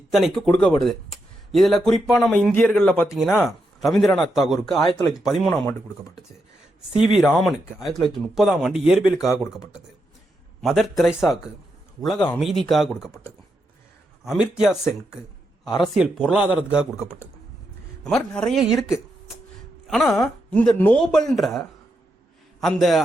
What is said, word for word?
இத்தனைக்கு கொடுக்கப்படுது. இதில் குறிப்பாக நம்ம இந்தியர்களில் பார்த்தீங்கன்னா ரவீந்திரநாத் தாகூருக்கு ஆயிரத்தி தொள்ளாயிரத்தி பதிமூணாம் ஆண்டு கொடுக்கப்பட்டது. சி வி ராமனுக்கு ஆயிரத்தி தொள்ளாயிரத்தி முப்பதாம் ஆண்டு இயற்பியலுக்காக கொடுக்கப்பட்டது. மதர் தெரேசாவுக்கு உலக அமைதிக்காக கொடுக்கப்பட்டது. அமிர்த்யா சென்க்கு அரசியல் பொருளாதாரத்துக்காக கொடுக்கப்பட்டது. இந்த மாதிரி நிறைய இருக்கு. ஆனால் இந்த நோபல்ன்ற அந்த